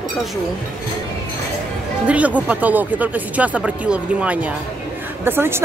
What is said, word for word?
Покажу. Смотрите, какой потолок. Я только сейчас обратила внимание. Достаточно